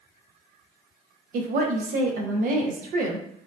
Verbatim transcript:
If what you say of a May is true,